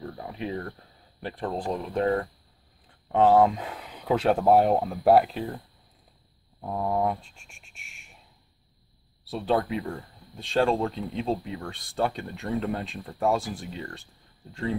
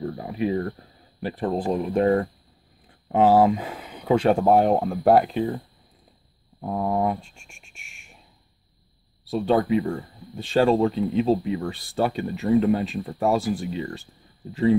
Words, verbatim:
down here. Nick Turtles logo there. Um, of course, you got the bio on the back here. Uh, so the Dark Beaver, the shadow-lurking evil beaver stuck in the dream dimension for thousands of years. The dream